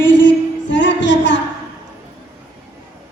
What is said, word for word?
Saya tiap